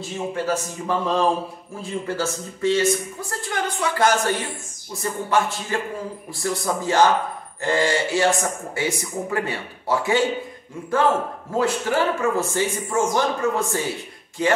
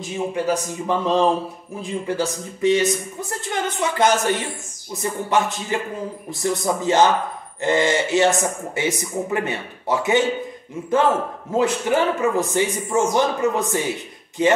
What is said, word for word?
um dia um pedacinho de mamão, um dia um pedacinho de pêssego. O que você tiver na sua casa aí, você compartilha com o seu sabiá é, essa, esse complemento, ok? Então, mostrando para vocês e provando para vocês